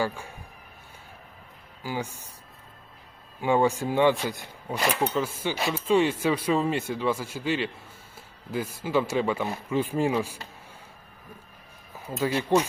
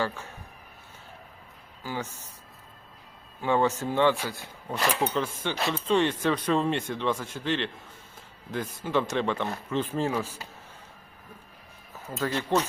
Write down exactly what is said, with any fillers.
на восемнадцать. Ось таку кольцо, і це все в місці двадцять чотири. Десь, ну там треба там плюс-мінус. Ось такі кольця.